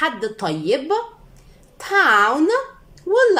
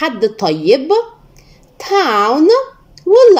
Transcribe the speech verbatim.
حد طيب. town و